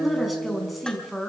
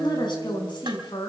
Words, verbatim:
Let us go and see first."